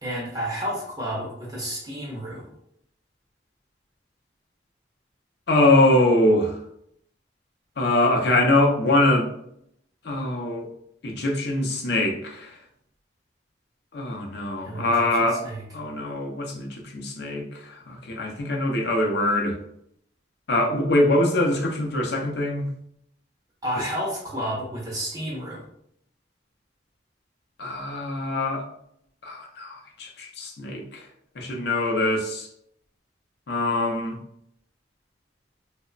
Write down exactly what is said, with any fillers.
and a health club with a steam room. Oh. Uh, okay, I know one of... Oh, Egyptian snake. Oh, no. An Egyptian uh, snake. Oh, no. What's an Egyptian snake? Okay, I think I know the other word. Uh, wait, what was the description for a second thing? A health club with a steam room. Uh, oh no, Egyptian snake. I should know this. Um,